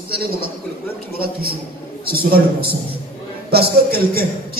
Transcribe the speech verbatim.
Vous allez remarquer que le problème qui aura toujours, ce sera le mensonge. Parce que quelqu'un qui